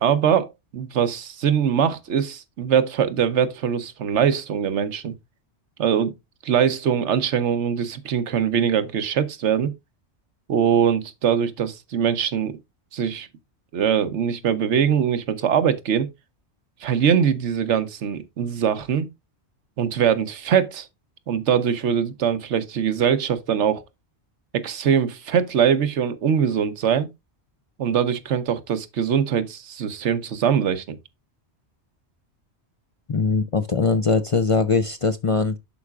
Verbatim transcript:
Aber was Sinn macht, ist Wertver der Wertverlust von Leistung der Menschen. Also Leistung, Anstrengung und Disziplin können weniger geschätzt werden. Und dadurch, dass die Menschen sich äh, nicht mehr bewegen und nicht mehr zur Arbeit gehen, verlieren die diese ganzen Sachen und werden fett. Und dadurch würde dann vielleicht die Gesellschaft dann auch extrem fettleibig und ungesund sein. Und dadurch könnte auch das Gesundheitssystem zusammenbrechen. Mm, Auf der anderen Seite sage ich, dass man